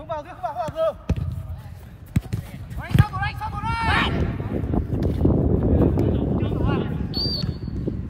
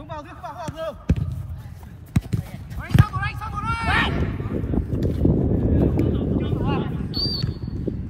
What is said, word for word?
Không vào kia, không vào, không vào. Anh sao vào đây, sao vào đây.